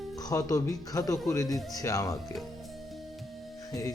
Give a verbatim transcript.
ক্ষত বিক্ষত করে দিচ্ছে আমাকে। এই